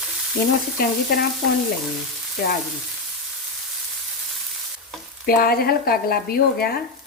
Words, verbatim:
ਇਹਨੂੰ ਅਸੀਂ ਚੰਗੀ ਤਰ੍ਹਾਂ ਭੁੰਨ ਲੈਣੇ ਪਿਆਜ਼ ਨੂੰ। ਪਿਆਜ਼ ਹਲਕਾ ਗੁਲਾਬੀ ਹੋ ਗਿਆ